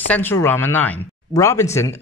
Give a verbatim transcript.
Central Ramen nine. Robinson